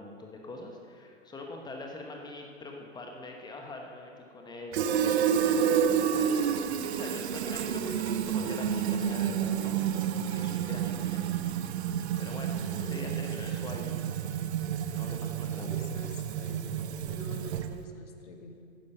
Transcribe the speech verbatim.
un montón de cosas, solo con tal de hacerme a mí preocuparme de que, ajá, no me metí con él, que no sé qué, sí, o sea, yo realmente conocí a la niña, ya, no, era niña. Pero bueno, sería ser sexual, no lo más importante.